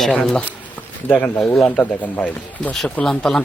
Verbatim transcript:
ইনশাআল্লাহ। দেখেন ভাই উলানটা দেখেন ভাই, দর্শক উলান পালান